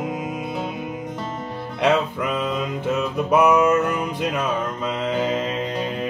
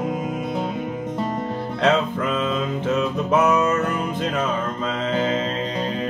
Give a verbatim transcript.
out front of the barrooms in our mind.